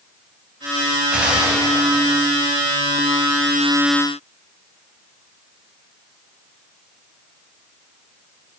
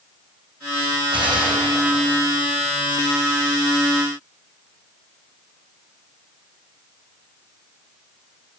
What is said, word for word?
(no speech)